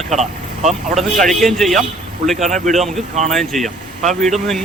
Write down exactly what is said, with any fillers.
കട. അപ്പം അവിടെ നിന്ന് കഴിക്കുകയും ചെയ്യാം, പുള്ളിക്കാരനെ വീട് നമുക്ക് കാണുകയും ചെയ്യാം. അപ്പം ആ വീട്